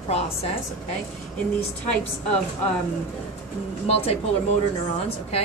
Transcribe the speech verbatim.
process, okay, in these types of um, multipolar motor neurons, okay.